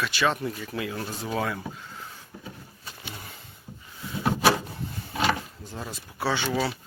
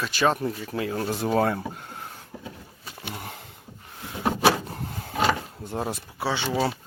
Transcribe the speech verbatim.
качатник, як ми його називаємо. Зараз покажу вам.